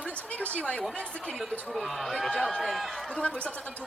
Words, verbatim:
송혜교 씨와의 워맨스 케미로 또 주목을 받고 있죠. 네. 그동안 볼 수 없었던 두